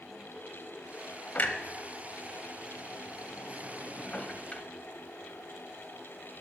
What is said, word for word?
(no speech)